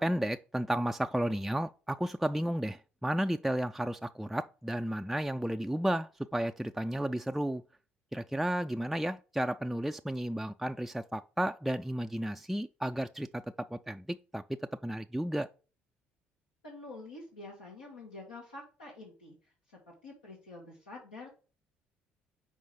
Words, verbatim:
pendek tentang masa kolonial, aku suka bingung deh, mana detail yang harus akurat dan mana yang boleh diubah supaya ceritanya lebih seru. Kira-kira gimana ya cara penulis menyeimbangkan riset fakta dan imajinasi agar cerita tetap otentik tapi tetap menarik juga? Penulis biasanya menjaga fakta inti, seperti peristiwa besar dan